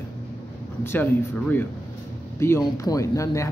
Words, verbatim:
I'm telling you for real. Be on point. Nothing that